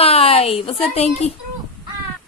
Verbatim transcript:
Ai, você tem que...